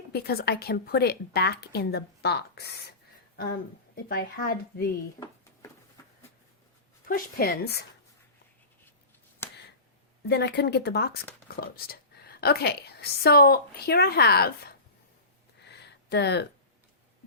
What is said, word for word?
because I can put it back in the box. Um, if I had the push pins, then I couldn't get the box closed. Okay, so here I have the